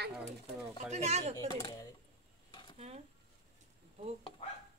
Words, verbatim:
ఇప్పుడు